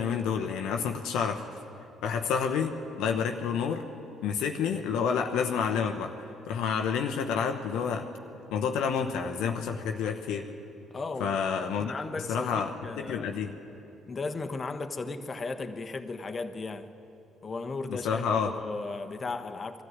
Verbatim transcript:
اليومين دول، يعني اصلا كنتش اعرف. واحد صاحبي الله يبارك له نور مسكني اللي هو لا لازم اعلمك بقى، راحوا معلميني شويه العاب اللي هو الموضوع طلع ممتع زي ما كنتش اعرف الحاجات دي بقى كتير. اه يكون فالموضوع عندك صديق. بصراحه افتكر القديم. انت لازم يكون عندك صديق في حياتك بيحب الحاجات دي يعني. هو نور ده بصراحه شكله اه بتاع العاب